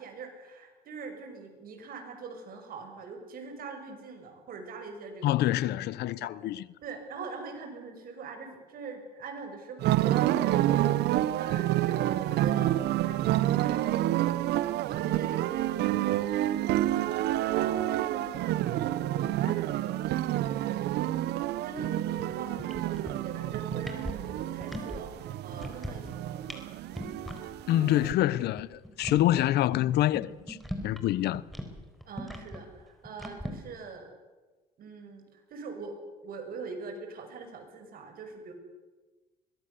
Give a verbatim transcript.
眼镜儿，就是就是你你一看他做的很好，是吧？就其实加了滤镜的，或者加了一些这个哦，对，是的，是，它是加了滤镜的。对，然后然后一看评论区说，哎，这是这是 iPad 的师傅做的，嗯，对，确实是的，学东西还是要跟专业的人学，还是不一样的。嗯，是的，呃，就是，嗯，就是我我我有一个这个炒菜的小技巧啊，就是比如